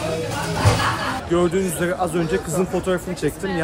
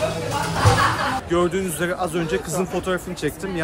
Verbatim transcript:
Gördüğünüz üzere az önce kızın fotoğrafını çektim.